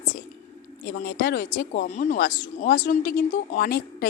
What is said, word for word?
আছে এবং এটা রয়েছে কমন ওয়াশরুম। ওয়াশরুমটি কিন্তু অনেকটাই